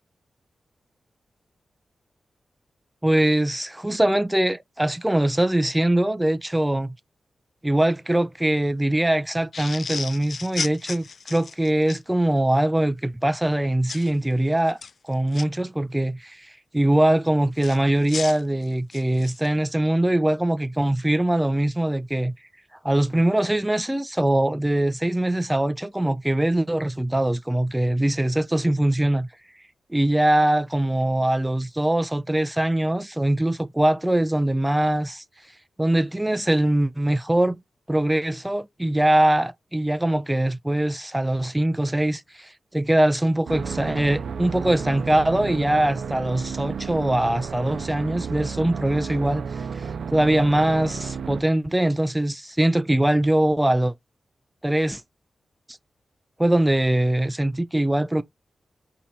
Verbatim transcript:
Pues justamente así como lo estás diciendo, de hecho, igual creo que diría exactamente lo mismo y de hecho creo que es como algo que pasa en sí, en teoría, con muchos, porque igual como que la mayoría de que está en este mundo, igual como que confirma lo mismo de que a los primeros seis meses o de seis meses a ocho, como que ves los resultados, como que dices, esto sí funciona. Y ya como a los dos o tres años o incluso cuatro es donde más, donde tienes el mejor progreso y ya, y ya como que después a los cinco o seis te quedas un poco, exa- eh, un poco estancado y ya hasta los ocho o hasta doce años ves un progreso igual todavía más potente. Entonces siento que igual yo a los tres fue donde sentí que igual